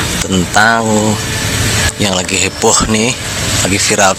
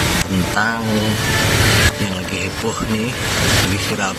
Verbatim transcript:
tentang yang lagi heboh nih, lagi viral